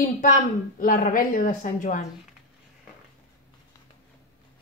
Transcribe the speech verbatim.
Pim-pam, la revetlla de Sant Joan.